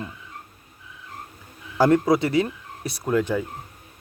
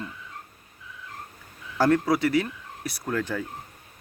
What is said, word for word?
আমি প্রতিদিন স্কুলে যাই।